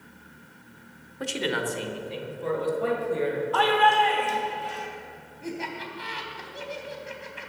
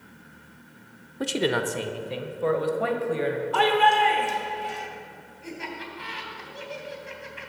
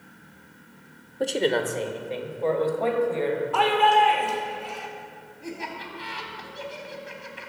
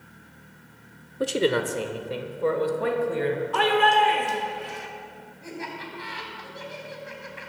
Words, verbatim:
But she did not say anything, for it was quite clear. Are you ready?